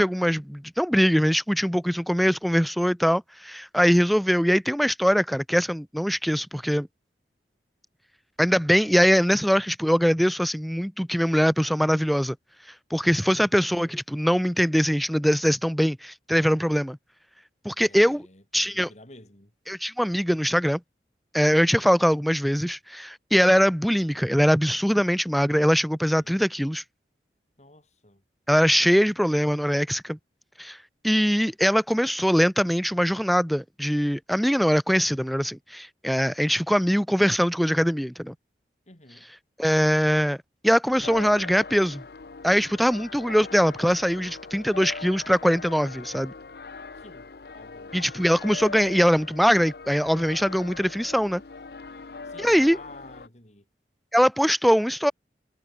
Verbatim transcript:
algumas, não brigas, mas discutiu um pouco isso no começo, conversou e tal. Aí resolveu. E aí tem uma história, cara, que essa eu não esqueço, porque ainda bem, e aí nessa hora que, tipo, eu agradeço, assim, muito que minha mulher é uma pessoa maravilhosa. Porque se fosse uma pessoa que, tipo, não me entendesse, a gente não desse tão bem, teria um problema. Porque eu tinha, eu tinha uma amiga no Instagram, é, eu tinha falado com ela algumas vezes, e ela era bulímica, ela era absurdamente magra, ela chegou a pesar trinta quilos. Ela era cheia de problema, anoréxica. E ela começou lentamente uma jornada de... Amiga não, era conhecida, melhor assim. É, a gente ficou amigo conversando de coisa de academia, entendeu? Uhum. É... E ela começou uma jornada de ganhar peso. Aí, tipo, eu tava muito orgulhoso dela, porque ela saiu de, tipo, trinta e dois quilos pra quarenta e nove, sabe? E, tipo, ela começou a ganhar... E ela era muito magra, e aí, obviamente, ela ganhou muita definição, né? E aí, ela postou um story